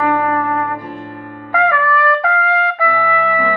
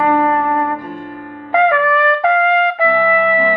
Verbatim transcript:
(no speech)